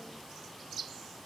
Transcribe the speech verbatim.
(no speech)